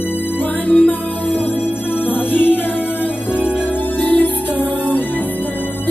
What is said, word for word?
One more mojito.